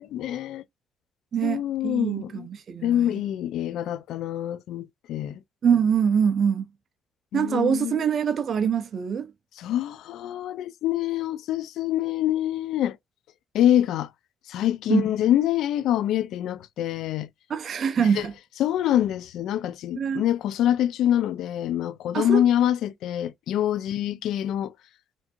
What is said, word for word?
ね。うね、いいかん。もしれでもない。いい映画だったなと思って。うんうんうんうん。うなんかおすすめん。の映画とかあります？そうですね、おすすめね。映画、最うん。近全然映画を見れていなくて、あ、そうなんだ。そうなんです。なんかちね、子育て中なので、まあ、子あ、そう。供に合わせて幼児系の